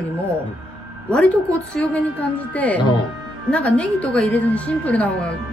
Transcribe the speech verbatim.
にも割とこう強めに感じて、なんかネギとか入れずにシンプルな方が